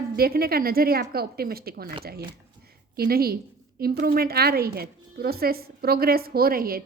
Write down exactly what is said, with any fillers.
देखने का नज़रिया आपका ऑप्टिमिस्टिक होना चाहिए कि नहीं, इम्प्रूवमेंट आ रही है, प्रोसेस प्रोग्रेस हो रही है,